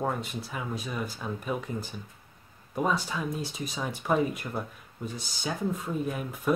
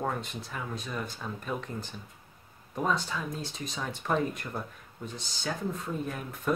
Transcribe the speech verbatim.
Warrington Town Reserves and Pilkington. The last time these two sides played each other was a seven three game first